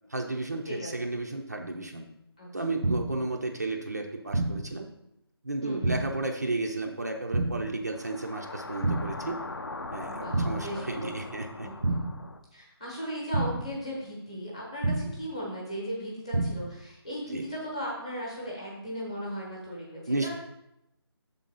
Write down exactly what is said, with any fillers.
First division, ঠে ঠিক আছে। Second division, third division. তো আচ্ছা। আমি গ কোনমতে ঠেলে-ঠুলে আরকি পাস করেছিলাম। কিন্তু হুম। লেখাপড়ায় ফিরে গেছিলাম। পরে একেবারে পলিটিক্যাল সায়েন্স এ মাস্টার্স পর্যন্ত করেছি। অ্যা বাহ! সমস্যা বেশ হয়নি। ভালো। হুম। আসলে এই যে অঙ্কের যে ভীতি, আপনার কাছে কি মনে হয় যে এই যে ভীতিটা ছিল, এই জি। ভীতিটা তো আপনার আসলে একদিনে মনে হয় না তৈরি হয়েছে। নিশ এটা